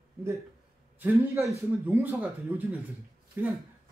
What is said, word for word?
근데 재미가 있으면 용서 같아, 요즘 애들은. 그냥